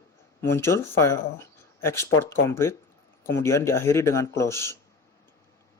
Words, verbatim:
Muncul file export complete, kemudian diakhiri dengan close.